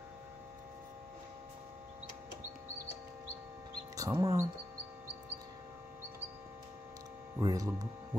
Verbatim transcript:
Come on. We're